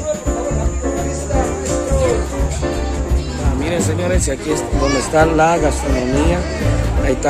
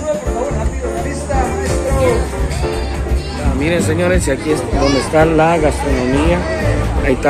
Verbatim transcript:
Ah, miren señores, y aquí es donde está la gastronomía. Ahí está.